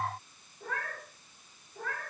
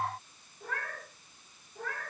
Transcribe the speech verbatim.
(no speech)